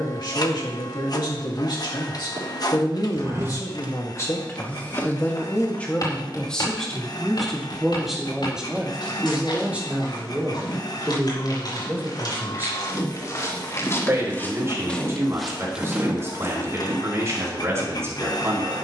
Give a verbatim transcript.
assures him that there isn't the least chance that Amelia would certainly not accept him, and that an old German of sixty, used to diplomacy all his life, is the last man in the world to be willing to difficulties. Afraid of Danucci too much by pursuing this plan to get information at the residence of their plunder.